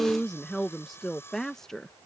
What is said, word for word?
and held him still faster.